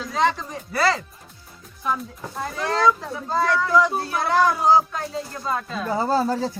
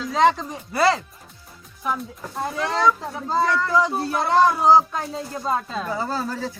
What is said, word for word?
समझे अरे भाई तो दियरा रोक कैले के बाटा हवा हमर जे